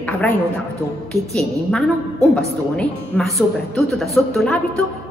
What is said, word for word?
Avrai notato che tiene in mano un bastone, ma soprattutto da sotto l'abito